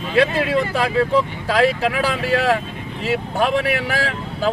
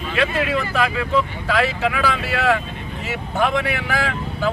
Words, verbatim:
ಎತ್ತಿ ಹಿಡಿಯುವಂತಾಗಬೇಕು. ತಾಯಿ ಕನ್ನಡಾಂಬೆಯ ಈ ಭಾವನೆಯನ್ನ ನಾವು